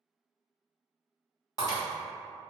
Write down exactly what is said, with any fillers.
(no speech)